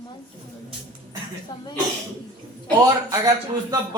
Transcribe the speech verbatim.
और अगर पूछता